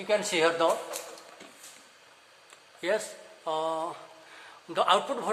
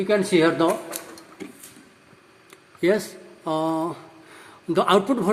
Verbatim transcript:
You can see here the yes uh, the output voltage